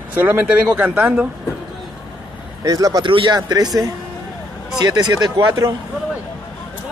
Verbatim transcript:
Solamente vengo cantando. Es la patrulla trece siete siete cuatro.